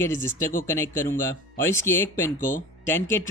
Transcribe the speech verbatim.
के रजिस्टर को कनेक्ट करूंगा और इसकी एक पिन को टेन के